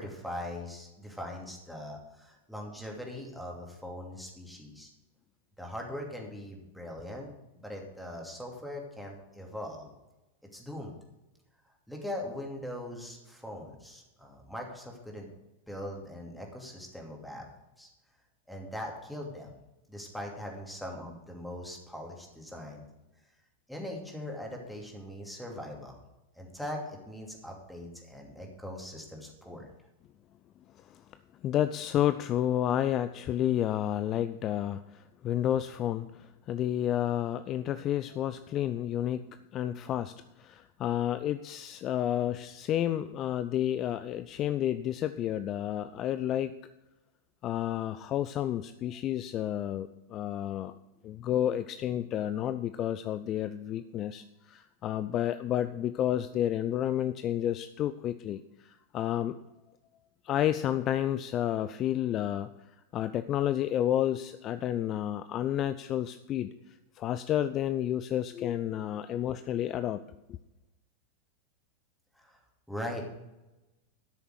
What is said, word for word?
defines, defines the longevity of a phone species. The hardware can be brilliant, but if the software can't evolve, it's doomed. Look at Windows phones. Uh, Microsoft couldn't build an ecosystem of apps, and that killed them, despite having some of the most polished design. In nature, adaptation means survival. In tech, it means updates and ecosystem support. That's so true. I actually uh, liked uh, Windows Phone. The uh, interface was clean, unique, and fast. Uh, it's uh, same uh, they uh, shame they disappeared. Uh, I like uh, how some species uh, uh, go extinct uh, not because of their weakness, uh, but but because their environment changes too quickly. Um, I sometimes uh, feel uh, uh, technology evolves at an uh, unnatural speed, faster than users can uh, emotionally adopt. Right.